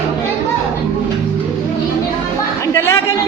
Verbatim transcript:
Ang dalaga